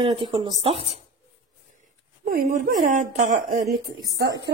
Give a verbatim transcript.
انا تيكون الصدقت المهم والبارح اللي